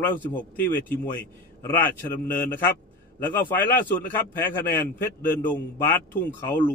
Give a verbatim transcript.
ร้อยหกสิบหกที่เวทีมวยราชดำเนินนะครับแล้วก็ไฟล์ล่าสุดนะครับแพ้คะแนนเพชรเดินดงบาสทุ่งเขา